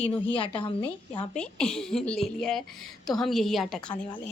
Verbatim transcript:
तीनों ही आटा हमने यहाँ पे ले लिया है, तो हम यही आटा खाने वाले हैं।